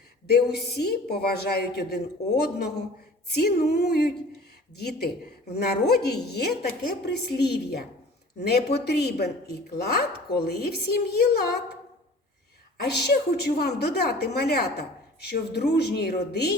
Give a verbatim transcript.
де усі поважають один одного, цінують. Діти, в народі є таке прислів'я: не потрібен і клад, коли в сім'ї лад. А ще хочу вам додати, малята, що в дружній родині